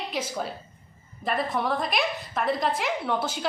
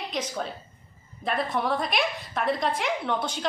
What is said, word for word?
case করে, যাদের ক্ষমতা থাকে তাদের কাছে নত স্বীকার